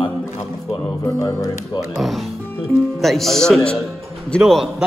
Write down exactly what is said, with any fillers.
I haven't forgotten over, I've already forgotten it. That is such... It. You know what? That